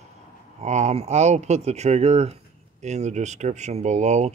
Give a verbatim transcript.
Um, I will put the trigger in the description below